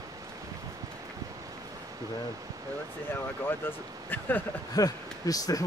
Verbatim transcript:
Good man. Yeah, let's see how our guide does it. Just